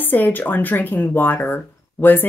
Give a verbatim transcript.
message on drinking water was